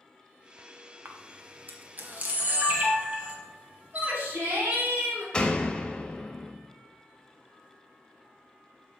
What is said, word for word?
For shame!